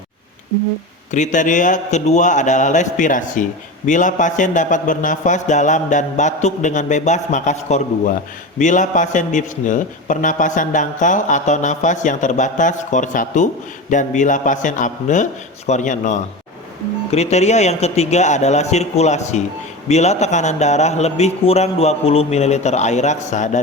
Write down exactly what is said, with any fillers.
Kriteria kedua adalah respirasi. Bila pasien dapat bernafas dalam dan batuk dengan bebas, maka skor dua. Bila pasien dyspne, pernapasan dangkal atau nafas yang terbatas, skor satu. Dan bila pasien apne, skornya nol. Kriteria yang ketiga adalah sirkulasi. Bila tekanan darah lebih kurang dua puluh mililiter air raksa